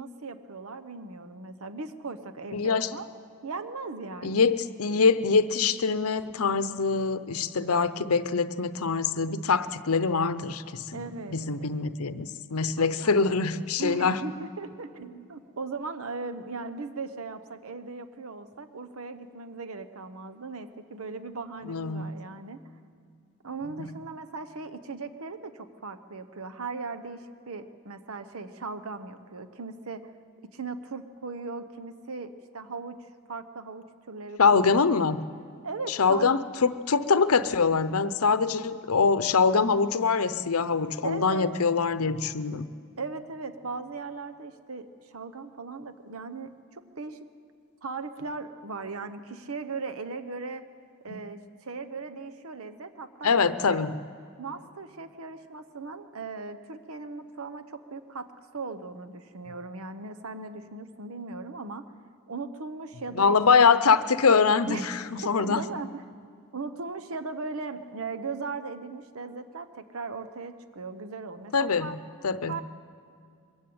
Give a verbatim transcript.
nasıl yapıyorlar bilmiyorum. Mesela biz koysak evde Yaş... ama yenmez yani. Yet, yet, yetiştirme tarzı, işte belki bekletme tarzı, bir taktikleri vardır kesin. Evet. Bizim bilmediğimiz meslek sırları bir şeyler. O zaman yani biz de şey yapsak, evde yapıyor olsak Urfa'ya gitmemize gerek kalmazdı. Neyse ki böyle bir bahanemiz evet. var yani. Onun dışında mesela şey içecekleri de çok farklı yapıyor. Her yer değişik bir mesela şey şalgam yapıyor. Kimisi içine turp koyuyor, kimisi işte havuç, farklı havuç türleri. Şalgamın mı? Evet. Şalgam, turp, turp da mı katıyorlar? Ben sadece o şalgam havucu var ya, siyah havuç, ondan evet. yapıyorlar diye düşündüm. Evet evet, bazı yerlerde işte şalgam falan da, yani çok değişik tarifler var yani kişiye göre, ele göre, e, şeye göre değişiyor lezzet. Hatta evet tabii. MasterChef yarışmasının e, Türkiye'nin mutfağına çok büyük katkısı olduğunu düşünüyorum. Yani sen ne düşünürsün bilmiyorum ama unutulmuş ya da... Vallahi bayağı taktik öğrendim oradan. Unutulmuş ya da böyle e, göz ardı edilmiş lezzetler tekrar ortaya çıkıyor. Güzel oluyor. Mesela tabii, tabii.